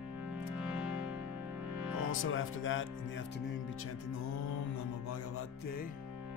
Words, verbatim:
Also after that, in the afternoon, be chanting Om Namo Bhagavate.